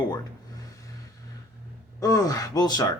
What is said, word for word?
forward. Oh, bull shark.